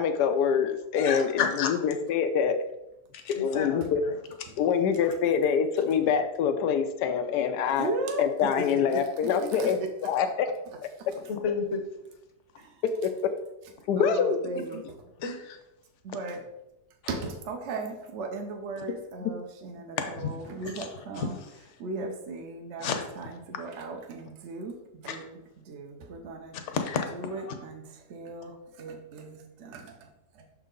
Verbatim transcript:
make up words, and it, when you just said that, when you, just, when you just said that, it took me back to a place, Tam, and I am dying laughing. I'm But okay, well, in the words of Sheena Nicole, we have come, we have seen. Now it's time to go out and do, do, do. We're gonna do it until it is done.